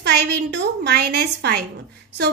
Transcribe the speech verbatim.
five into minus five. So